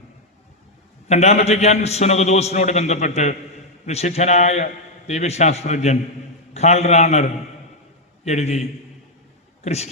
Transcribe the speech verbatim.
രണ്ടാം വത്തിക്കാൻ സുനകദോസിനോട് ബന്ധപ്പെട്ട് പ്രസിദ്ധനായ ദൈവശാസ്ത്രജ്ഞൻ കാൾ റാണർ എഴുതി ക്രിസ്ത്യ